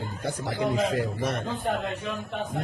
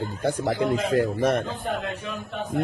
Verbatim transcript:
Ça, c'est battre le fer.